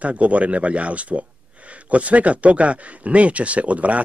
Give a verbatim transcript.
govore nevaljalstvo. Kod svega toga neće se odvratiti